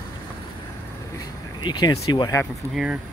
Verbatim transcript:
You can't see what happened from here.